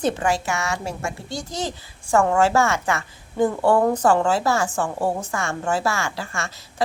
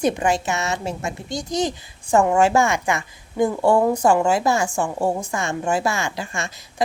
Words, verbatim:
สิบรายการแบ่งปันพี่ๆที่สองร้อยบาทจ้ะหนึ่งองค์สองร้อยบาทสององค์สามร้อยบาทนะคะ